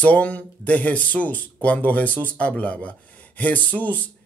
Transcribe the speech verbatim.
son de Jesús cuando Jesús hablaba. Jesús